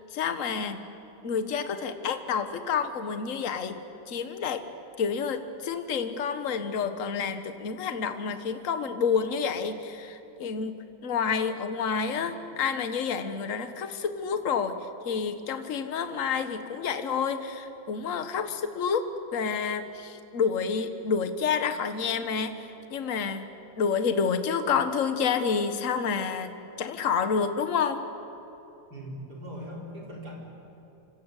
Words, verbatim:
Sao mà người cha có thể ác độc với con của mình như vậy, chiếm đoạt kiểu như là xin tiền con mình rồi còn làm được những hành động mà khiến con mình buồn như vậy. Thì ngoài ở ngoài á, ai mà như vậy người đó đã khóc sức mướt rồi. Thì trong phim á, Mai thì cũng vậy thôi, cũng khóc sức mướt và đuổi đuổi cha ra khỏi nhà mà. Nhưng mà đuổi thì đuổi chứ con thương cha thì sao mà tránh khỏi được, đúng không? Ừ, đúng rồi á, cái phân cảnh